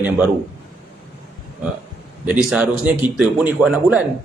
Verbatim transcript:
yang baru. Ha. Jadi seharusnya kita pun ikut anak bulan.